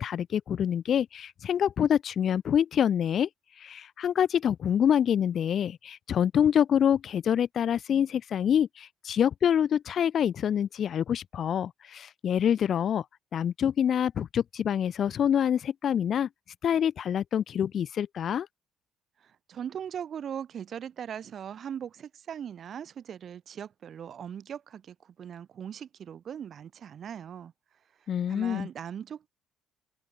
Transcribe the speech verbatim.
다르게 고르는 게 생각보다 중요한 포인트였네. 한 가지 더 궁금한 게 있는데, 전통적으로 계절에 따라 쓰인 색상이 지역별로도 차이가 있었는지 알고 싶어. 예를 들어, 남쪽이나 북쪽 지방에서 선호하는 색감이나 스타일이 달랐던 기록이 있을까? 전통적으로 계절에 따라서 한복 색상이나 소재를 지역별로 엄격하게 구분한 공식 기록은 많지 않아요. 음. 다만 남쪽